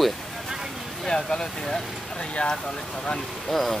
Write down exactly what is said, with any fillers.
Ya? Iya, kalau dia ria atau restoran. Uh-uh.